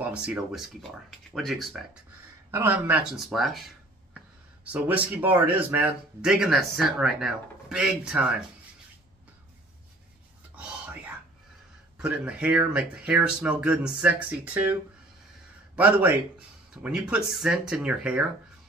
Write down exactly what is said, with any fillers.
Suavecito whiskey bar. What'd you expect? I don't have a matching splash. So whiskey bar it is, man. Digging that scent right now. Big time. Oh, yeah. Put it in the hair. Make the hair smell good and sexy, too. By the way, when you put scent in your hair,